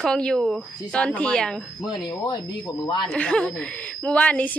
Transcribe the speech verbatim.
ของอยู่ตอนเที่ยงมื้อนี้โอ้ยดีกว่ามื้อวานอีกแล้วนี่มื้อวานนี้